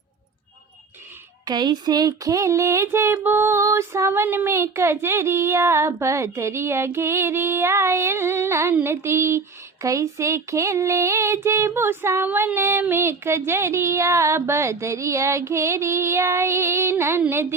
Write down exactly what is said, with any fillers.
कैसे खेले जेबो सावन में कजरिया बदरिया घेरी आयल नदी। कैसे खेले जेबो सावन में कजरिया बदरिया घेरी आयल नदी।